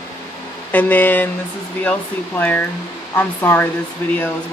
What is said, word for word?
And then this is V L C player. I'm sorry, this video is